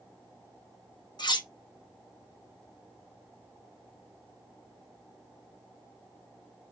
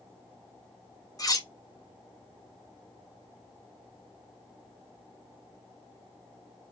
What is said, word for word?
(no speech)